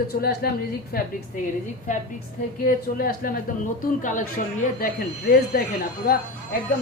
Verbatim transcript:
চলে আসলাম রিজিক ফ্যাব্রিক্স থেকে রিজিক ফ্যাব্রিক্স থেকে চলে আসলাম একদম নতুন কালেকশন নিয়ে। দেখেন ড্রেস দেখেন না পুরো একদম